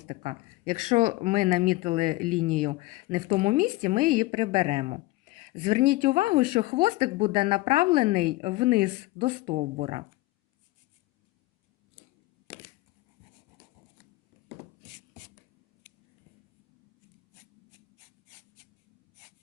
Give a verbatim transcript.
така. Якщо ми намітили лінію не в тому місці, ми її приберемо. Зверніть увагу, що хвостик буде направлений вниз до стовбура.